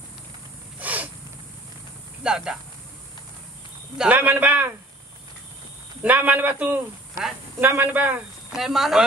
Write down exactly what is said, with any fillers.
दा दा ना मनबा ना मनबा तू ना मनबा नहीं मानो